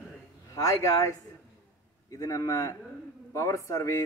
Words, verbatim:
Hi guys, this is our power service